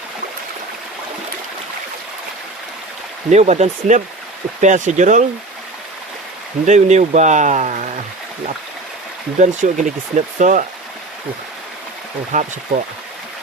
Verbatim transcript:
Nếu bà tân snap pe se jorong ndeu neu ba lap dan syo kini snap so hap sepo